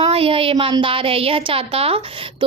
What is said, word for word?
यह ईमानदार है, यह चाहता तो